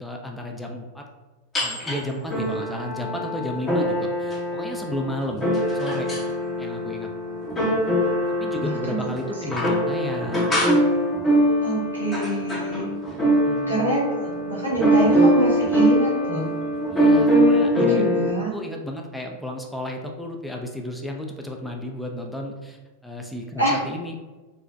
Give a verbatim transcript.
Ke antara jam empat sampai iya jam empat deh kalau nggak salah, jam empat atau jam lima gitu. Pokoknya sebelum malam, sore yang aku ingat. Tapi juga beberapa kali tuh pindah jam tayang. Oke. Mhm. Keren tuh, bahkan jam tayang kamu masih inget loh. Iya, karena ini Keren aku banget. ingat banget kayak pulang sekolah itu aku rutin habis tidur siang aku cepet-cepet mandi buat nonton, eee, si Crash Shot ini.